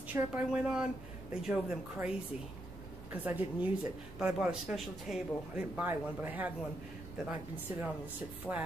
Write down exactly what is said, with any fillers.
trip I went on, they drove them crazy because I didn't use it. But I bought a special table. I didn't buy one, but I had one that I can sit on and sit flat.